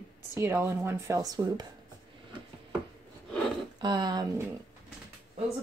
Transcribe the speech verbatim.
see it all in one fell swoop. Um,